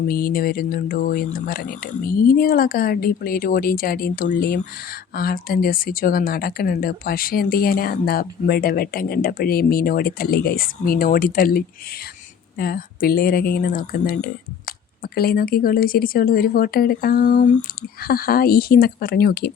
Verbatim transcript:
മീൻ വരുന്നുണ്ടോ എന്ന് പറഞ്ഞിട്ട്. മീനുകളൊക്കെ അടിപൊളിയായിട്ട് ഓടിയും ചാടിയും തുള്ളിയും ആർത്തും രസിച്ചുമൊക്കെ നടക്കുന്നുണ്ട്. പക്ഷേ എന്ത് ചെയ്യാനാ, നമ്മുടെ വെട്ടം കണ്ടപ്പോഴേ മീൻ ഓടിത്തള്ളി ഗൈസ്, മീൻ ഓടിത്തള്ളി. പിള്ളേരൊക്കെ ഇങ്ങനെ നോക്കുന്നുണ്ട്. മക്കളെ നോക്കിക്കോളൂ, ചിരിച്ചോളൂ, ഒരു ഫോട്ടോ എടുക്കാം, ഹാ ഹാ ഈഹി എന്നൊക്കെ പറഞ്ഞു നോക്കി.